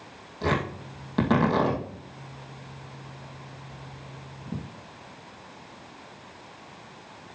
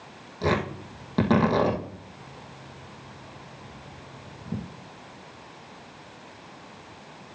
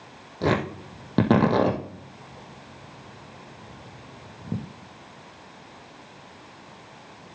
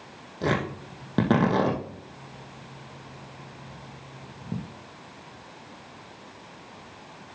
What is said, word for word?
(no speech)